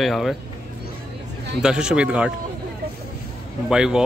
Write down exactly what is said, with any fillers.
यहाँ पे Dashashwamedh Ghat by walk.